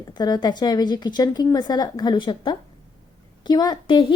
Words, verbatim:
तर त्याच्याऐवजी kitchen king मसाला घालू शकता किंवा तेही